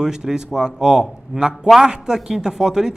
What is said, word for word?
dois, três, quatro. Ó, na quarta, quinta foto ele